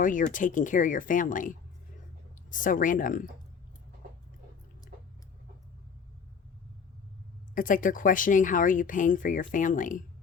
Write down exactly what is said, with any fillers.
or you're taking care of your family. So random. It's like they're questioning, how are you paying for your family?